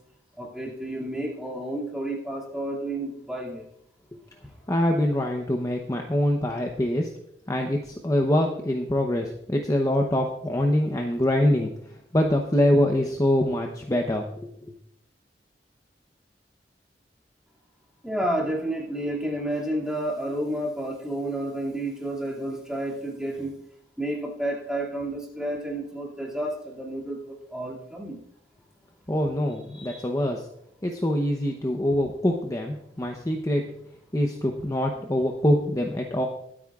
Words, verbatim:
Okay, do you make your own curry pasta or do you buy it? I have been trying to make my own pie paste and it's a work in progress. It's a lot of pounding and grinding, but the flavor is so much better. Yeah, definitely. I can imagine the aroma, col- clone, or the individuals. I once tried to get make a pad thai from the scratch, and it was disaster. The noodles were all crummy. Oh no, that's the worst. It's so easy to overcook them. My secret is to not overcook them at all.